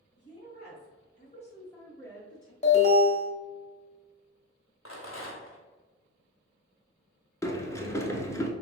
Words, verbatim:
Yes, ever since I read the text.